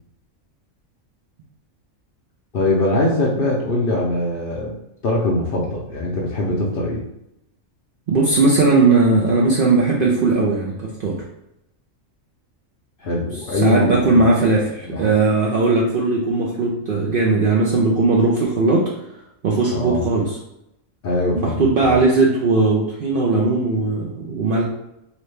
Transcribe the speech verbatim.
طيب انا عايزك بقى تقول لي على فطارك المفضل، يعني انت بتحب تفطر ايه؟ بص مثلا، آه، انا مثلا بحب الفول قوي يعني كفطار. حلو، اي ساعات نوع باكل فول معاه بقى؟ فلافل. اه. آه، اقول لك فول يكون مخلوط جامد، يعني مثلا بيكون مضروب في الخلاط، ما فيهوش حبوب اه. خالص. ايوه محطوط فاهمك بقى اه. عليه زيت و- وطحينة وليمون و- وملح.